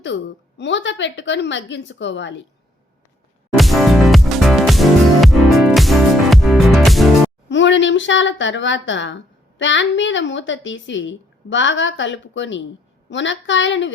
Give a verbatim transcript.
మూత పెట్టుకొని మగ్గించుకోవాలి. మూడు నిమిషాల తర్వాత ప్యాన్ మీద మూత తీసి బాగా కలుపుకొని మునక్కాయలను